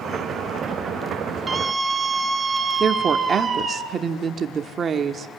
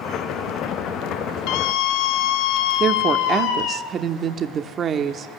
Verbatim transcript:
Therefore, Athos had invented the phrase,